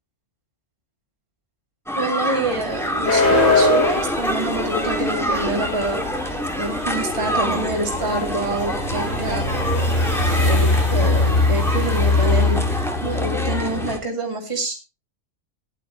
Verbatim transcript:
والله مش مش صراحة ماما بتقول إن أنا ب- مستعجل من الساعة أربعة وبتاع باكل وبنام وتاني يوم هكذا مفيش